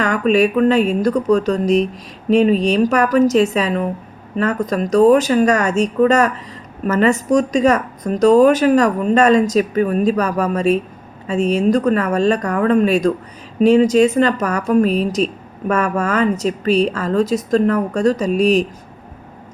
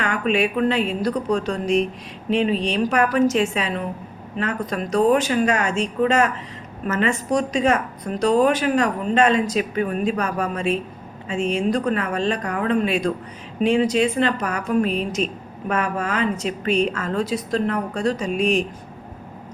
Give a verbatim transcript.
నాకు లేకుండా ఎందుకు పోతుంది? నేను ఏం పాపం చేశాను? నాకు సంతోషంగా, అది కూడా మనస్ఫూర్తిగా సంతోషంగా ఉండాలని చెప్పి ఉంది బాబా. మరి అది ఎందుకు నా వల్ల కావడం లేదు? నేను చేసిన పాపం ఏంటి బాబా అని చెప్పి ఆలోచిస్తున్నావు కదూ తల్లి.